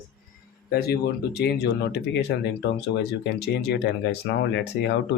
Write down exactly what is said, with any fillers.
guys, we want to change your notification ringtone, so guys you can change it. And guys, now let's see how to